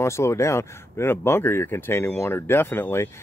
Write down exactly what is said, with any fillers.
want to slow it down. But in a bunker, you're containing water, definitely.